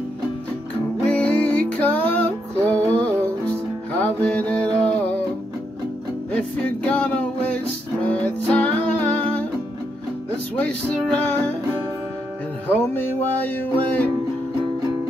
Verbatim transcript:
Can we come close to having it all? If you're gonna waste my time, let's waste the ride and hold me while you wait.